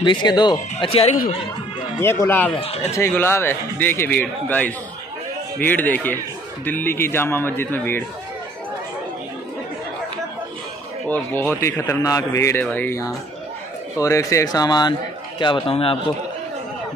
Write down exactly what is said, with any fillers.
बीस के दो अच्छी आ रही खुशबू। ये गुलाब है। अच्छा ये गुलाब है। देखिए भीड़ गाइस, भीड़ देखिए, दिल्ली की जामा मस्जिद में भीड़, और बहुत ही खतरनाक भीड़ है भाई यहाँ, और एक से एक सामान क्या बताऊँ मैं आपको।